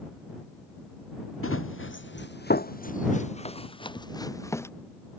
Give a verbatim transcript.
(no speech)